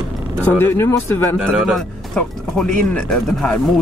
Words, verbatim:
Så du, nu måste du vänta. Du bara, ta, håll in den här mot